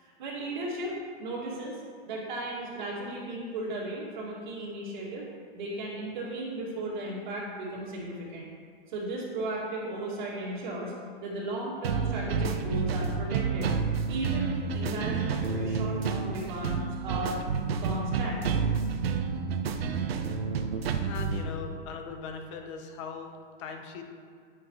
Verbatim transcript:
When leadership notices that time is gradually being pulled away from a key initiative, they can intervene before the impact becomes significant. So, this proactive oversight ensures that the long term strategic goals are protected even when the short term demands are constant. And you know, another benefit is how timesheet